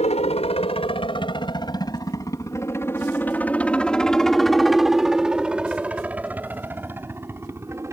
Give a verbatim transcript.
(no speech)